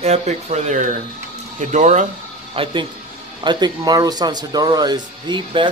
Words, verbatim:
Epic for their Hedorah. I think I think Marusan's Hedorah is the best.